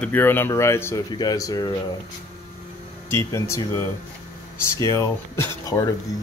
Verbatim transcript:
the bureau number right, so if you guys are uh, deep into the scale part of the